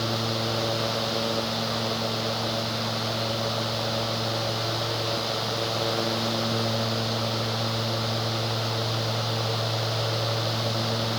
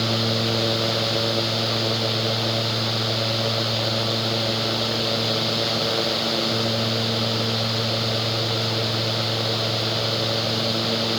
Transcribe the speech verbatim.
(no speech)